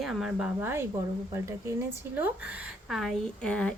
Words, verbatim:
আমার বাবা এই বড় গোপালটাকে এনেছিল।